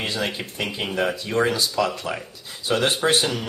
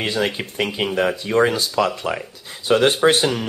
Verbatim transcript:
reason I keep thinking that you're in the spotlight. So this person